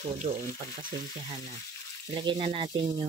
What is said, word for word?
po doon. Pagpasensyahan na. Ilagay na natin yung